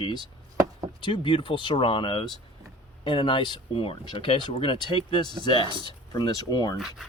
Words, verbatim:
two beautiful serranos, and a nice orange. Okay, so we're going to take this zest from this orange